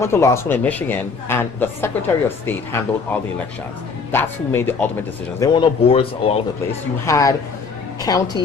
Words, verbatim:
went to law school in Michigan, and the Secretary of State handled all the elections. That's who made the ultimate decisions. There were no boards all over the place. You had county